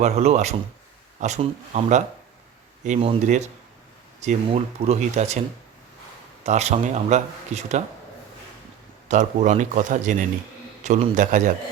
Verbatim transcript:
এবার হলো আসুন আসুন আমরা এই মন্দিরের যে মূল পুরোহিত আছেন তার সঙ্গে আমরা কিছুটা তার পৌরাণিক কথা জেনে নিই। চলুন দেখা যাক।